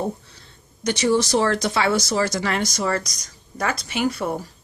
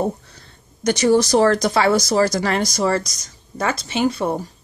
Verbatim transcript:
The Two of Swords, the Five of Swords, the Nine of Swords. That's painful.